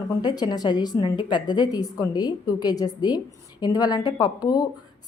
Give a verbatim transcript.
అనుకుంటే చిన్న సజెషన్ అండి, పెద్దదే తీసుకోండి టూ కేజెస్ది. ఎందువల్లంటే పప్పు